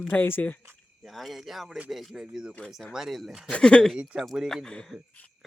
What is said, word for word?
થાય છે અહીંયા ક્યાં આપણે બે સિવાય બીજું કોઈ છે મારી લે ઈચ્છા પૂરી કરી દે